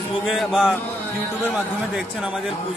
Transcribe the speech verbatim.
ফেসবুকে বা ইউটিউবের মাধ্যমে দেখছেন আমাদের